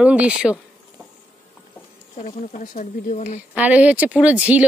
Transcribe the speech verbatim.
দারুণ দৃশ্য। আর ওই হচ্ছে পুরো ঝিল।